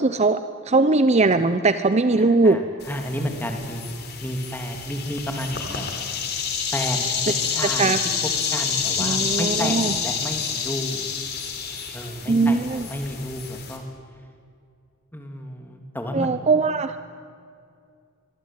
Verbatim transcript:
คือเขา เขามีเมียแหละมั้ง แต่เขาไม่มีลู อก า อา อันนี้เหมือนกัน มี มีแฟน มี มีประมาณแบบ แฟนเปป็นชาย ที่คบกัน แต่ว่าไม่แต่งและไม่มีลูก เออ ไมอ่แต่งและืม ไม่มีลูก แล้วก็ อืม แต่ว่าเรมัาน ก็ว่า